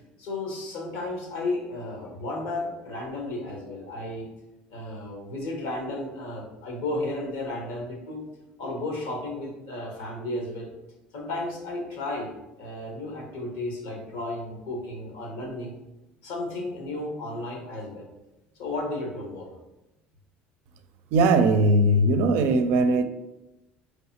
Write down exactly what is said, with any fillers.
So sometimes I uh, wander randomly as well. I uh, visit random, uh, I go here and there randomly too, or go shopping with uh, family as well. Sometimes I try uh, new activities like drawing, cooking, or learning something new online as well. So what do you do more? Yeah, eh, you know, eh, when I